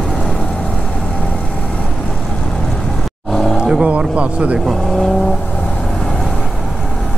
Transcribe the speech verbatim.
देखो और पास से देखो।